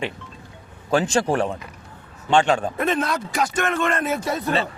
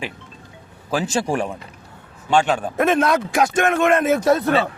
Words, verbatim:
కొంచెం కూల్ అవ్వండి, మాట్లాడదాం. అంటే నాకు కష్టమని కూడా నీకు తెలుసు.